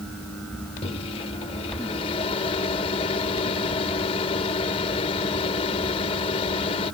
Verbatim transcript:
(no speech)